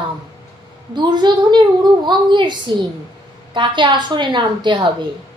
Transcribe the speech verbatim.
দুর্যোধনের উরুভঙ্গের সিন, তাকে আসরে নামতে হবে।